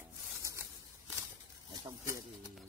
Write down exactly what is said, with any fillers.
Ở trong kia thì